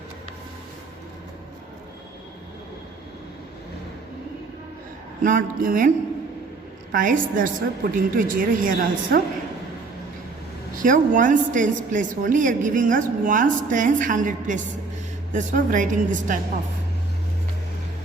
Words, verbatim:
Not given pies, that's why putting to zero here also. Here ones tens place only, you are giving us ones tens hundred place, that's why writing this type of.